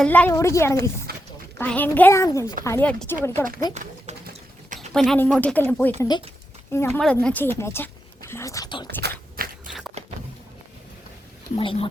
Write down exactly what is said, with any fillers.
എല്ലാവരും ഓടുകയാണ് ഗൈസ്. ഭയങ്കരമാണ് ഗൈസ്. കളി അടിച്ച് പൊളിക്കണക്ക്. അപ്പോൾ ഞാൻ ഇങ്ങോട്ടേക്കെല്ലാം പോയിട്ടുണ്ട്. ഇനി നമ്മളെന്നാ ചെയ്യുന്നത് വെച്ചാൽ നമ്മൾ നമ്മളിങ്ങോട്ട്